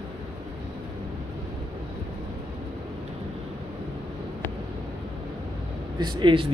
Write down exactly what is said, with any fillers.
This is